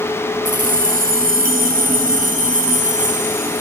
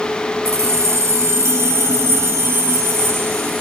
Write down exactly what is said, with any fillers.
(no speech)